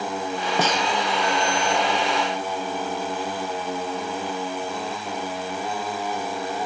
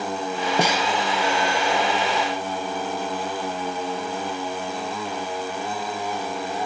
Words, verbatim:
(no speech)